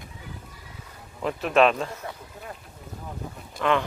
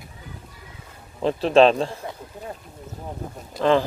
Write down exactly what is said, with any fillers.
От туди, да? Ага.